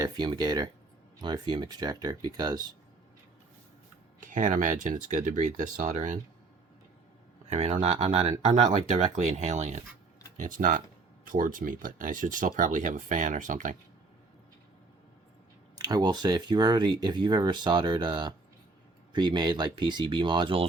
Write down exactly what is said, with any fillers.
a fumigator or a fume extractor, because can't imagine it's good to breathe this solder in. I mean, I'm not, I'm not, in, I'm not like directly inhaling it. It's not towards me, but I should still probably have a fan or something. I will say, if you already, if you've ever soldered uh, pre-made like P C B modules